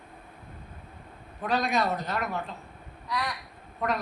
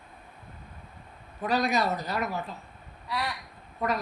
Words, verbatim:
புடலங்காய் ஒன்று சாப்பிட மாட்டோம். புடலங்காய்